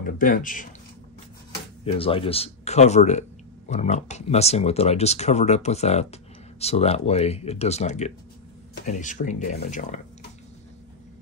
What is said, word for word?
on a bench is I just covered it when I'm not messing with it. I just covered up with that so that way it does not get any screen damage on it.